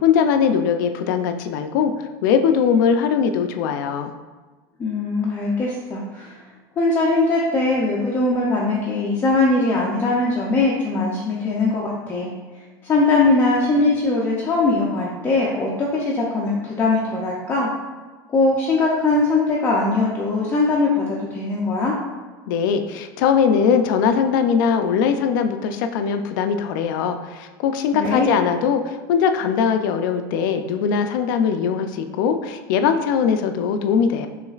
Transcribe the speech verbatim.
혼자만의 노력에 부담 갖지 말고 외부 도움을 활용해도 좋아요. 음, 알겠어. 혼자 힘들 때 외부 도움을 받는 게 이상한 일이 아니라는 점에 좀 안심이 되는 것 같아. 상담이나 심리치료를 처음 이용할 때 어떻게 시작하면 부담이 덜할까? 꼭 심각한 상태가 아니어도 상담을 받아도 되는 거야? 네, 처음에는 전화 상담이나 온라인 상담부터 시작하면 부담이 덜해요. 꼭 심각하지 그래? 않아도 혼자 감당하기 어려울 때 누구나 상담을 이용할 수 있고 예방 차원에서도 도움이 돼요.